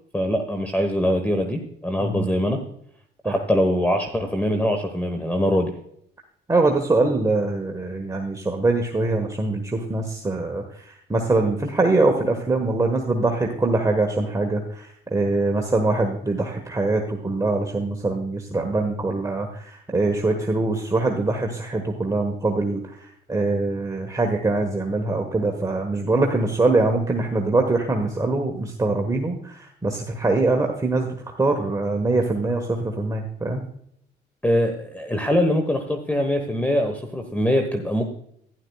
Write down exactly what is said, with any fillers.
فلا مش عايز لا دي ولا دي، انا هفضل زي ما انا. صح. حتى لو عشرة في المية من هنا و10% من هنا انا راضي. أيوة ده سؤال آه، يعني صعباني شوية، علشان بنشوف ناس آه، مثلا في الحقيقة أو في الأفلام، والله الناس بتضحي بكل حاجة عشان حاجة. آه، مثلا واحد بيضحي بحياته كلها علشان مثلا يسرق بنك، ولا آه، شوية فلوس. واحد بيضحي بصحته كلها مقابل آه، حاجة كان عايز يعملها أو كده. فمش بقولك إن السؤال يعني ممكن إحنا دلوقتي وإحنا بنسأله مستغربينه، بس في الحقيقة لأ، في ناس بتختار آه، مية في المية وصفر في المية، فاهم؟ آه، الحالة اللي ممكن اختار فيها مية في المية او صفر في المية بتبقى